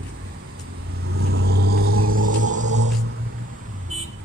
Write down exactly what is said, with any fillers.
(no speech)